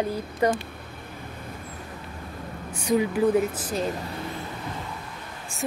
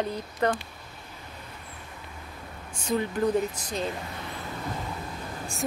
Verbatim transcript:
sul blu del cielo.